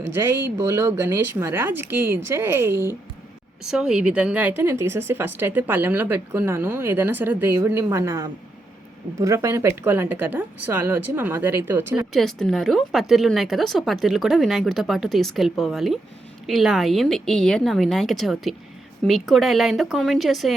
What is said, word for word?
జై బోలో గణేష్ మహారాజ్కి జై. సో ఈ విధంగా అయితే నేను తీసేసి ఫస్ట్ అయితే పళ్ళెంలో పెట్టుకున్నాను. ఏదైనా సరే దేవుడిని మన బుర్ర పైన పెట్టుకోవాలంట కదా, సో అలా వచ్చి మా మదర్ అయితే వచ్చి హెల్ప్ చేస్తున్నారు. పత్తిర్లు ఉన్నాయి కదా, సో పత్తిర్లు కూడా వినాయకుడితో పాటు తీసుకెళ్ళిపోవాలి. ఇలా అయ్యింది ఈ ఇయర్ నా వినాయక చవితి. మీకు కూడా ఎలా అయిందో కామెంట్ చేసే